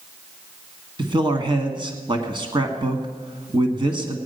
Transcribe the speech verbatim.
To fill our heads like a scrapbook with this